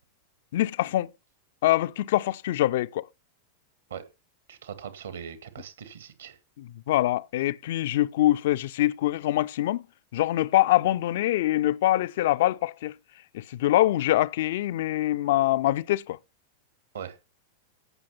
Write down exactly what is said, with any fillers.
lift à fond, avec toute la force que j'avais, quoi. Ouais, tu te rattrapes sur les capacités physiques. Voilà, et puis je cou enfin, j'essayais de courir au maximum, genre ne pas abandonner et ne pas laisser la balle partir. Et c'est de là où j'ai acquis mes ma ma vitesse, quoi. Ouais.